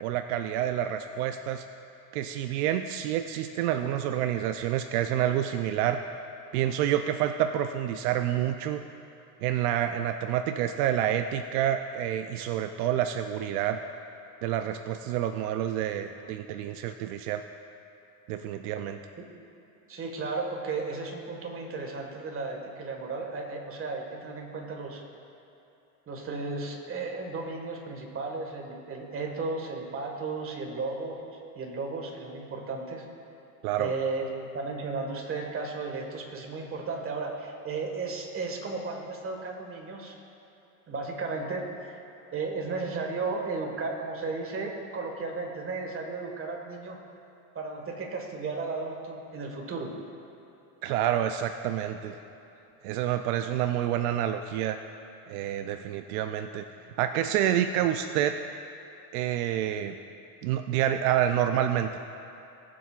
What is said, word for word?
o la calidad de las respuestas, que si bien sí existen algunas organizaciones que hacen algo similar, pienso yo que falta profundizar mucho en la, en la temática esta de la ética eh, y sobre todo la seguridad de las respuestas de los modelos de, de inteligencia artificial, definitivamente. Sí, claro, porque ese es un punto muy interesante de la ética y la moral. Hay- hay- o sea, hay que tener en cuenta los, los tres eh, dominios principales, el, el ethos, el pathos y el logos, y el logos, que son importantes. Claro, Eh, está mencionando usted el caso de ethos, pues es muy importante. Ahora, eh, es, es como cuando uno está educando niños, básicamente eh, es necesario educar, como se dice coloquialmente, es necesario educar al niño para no tener que castigar al adulto en el futuro. claro, exactamente. Esa me parece una muy buena analogía, eh, definitivamente. ¿A qué se dedica usted eh, no- diari- ah, normalmente?